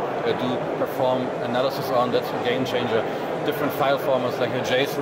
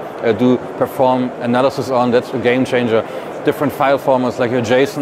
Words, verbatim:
uh, do perform analysis on. That's a game changer. Different file formats like your JSON